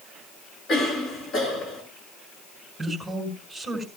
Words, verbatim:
It is called search.